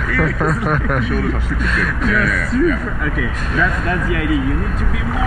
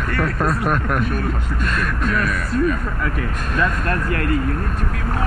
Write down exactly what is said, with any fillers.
Shoulders are super good. Yeah. Super. Okay, that's that's the idea. You need to be more.